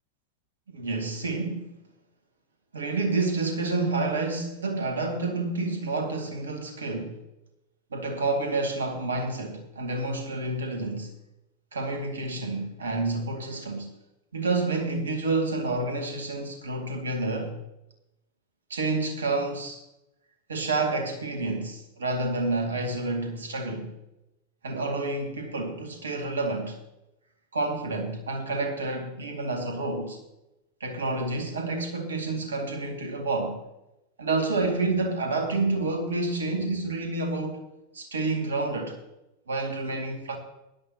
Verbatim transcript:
Yes, see, really this discussion highlights that adaptability is not a single skill, but a combination of mindset and emotional intelligence, communication, and support systems. Because when individuals and organizations grow together, change comes a shared experience rather than an isolated struggle, and allowing people to stay relevant, confident, and connected even as the roles, technologies, and expectations continue to evolve. And also, I feel that adapting to workplace change is really about staying grounded while remaining flexible